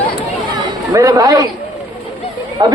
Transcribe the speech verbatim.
मेरे भाई